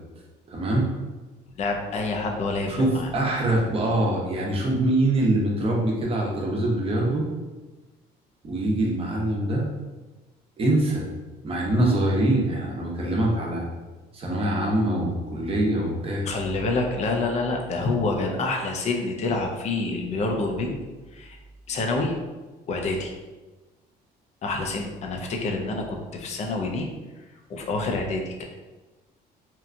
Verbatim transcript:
تمام. لعب اي حد ولا يفرق شوف معاه. احرف بقى، اه يعني شوف مين اللي متربي كده على ترابيزه بلياردو، ويجي المعلم ده، انسى. مع اننا صغيرين يعني، انا بكلمك على ثانويه عامه وكليه وبتاع. خلي بالك، لا لا لا لا، ده هو كان احلى سن تلعب فيه البلياردو والبنج ثانوي واعدادي. احلى سن، انا افتكر ان انا كنت في ثانوي دي وفي اواخر اعدادي كده.